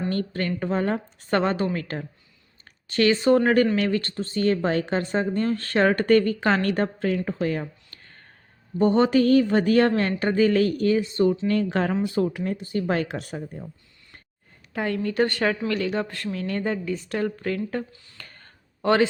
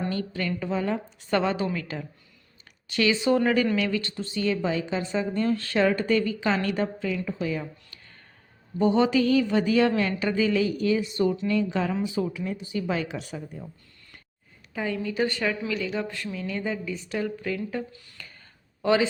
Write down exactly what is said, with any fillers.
Print ਵਾਲਾ ਸਵਾ ਦੋ ਮੀਟਰ ਛੇ ਸੌ ਨੜਿਨਵੇਂ ਵਿੱਚ ਤੁਸੀਂ ਇਹ ਬਾਈ ਕਰ ਸਕਦੇ ਹੋ। ਸ਼ਰਟ ਤੇ ਵੀ ਕਾਨੀ ਦਾ ਪ੍ਰਿੰਟ ਹੋਇਆ। ਬਹੁਤ ਹੀ ਵਧੀਆ ਵਿੰਟਰ ਦੇ ਲਈ ਇਹ ਸੂਟ ਨੇ, ਗਰਮ ਸੂਟ ਨੇ, ਤੁਸੀਂ ਬਾਈ ਕਰ ਸਕਦੇ ਹੋ। ਢਾਈ ਮੀਟਰ ਸ਼ਰਟ ਮਿਲੇਗਾ ਪਸ਼ਮੀਨੇ ਦਾ ਡਿਜੀਟਲ ਪ੍ਰਿੰਟ ਔਰ ਇਸ